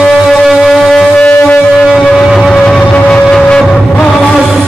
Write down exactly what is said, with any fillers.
(no speech)